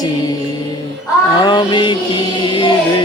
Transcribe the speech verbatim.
আমি কি